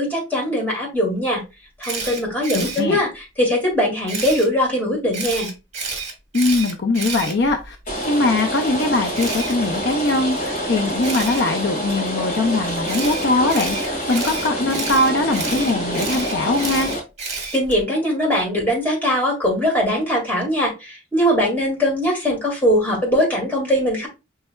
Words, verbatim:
chắc chắn để mà áp dụng nha. Thông tin mà có dẫn chứng á, thì sẽ giúp bạn hạn chế rủi ro khi mà quyết định nha. Ừm, mình cũng nghĩ vậy á. Nhưng mà có những cái bài chia sẻ kinh nghiệm cá nhân thì nhưng mà nó lại được nhiều người trong ngành mà đánh giá cao á bạn. Mình có co nên coi nó là một cái nguồn để tham khảo không ha? Kinh nghiệm cá nhân đó bạn được đánh giá cao á, cũng rất là đáng tham khảo nha. Nhưng mà bạn nên cân nhắc xem có phù hợp với bối cảnh công ty mình không.